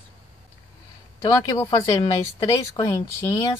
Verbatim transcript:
Então, aqui eu vou fazer mais três correntinhas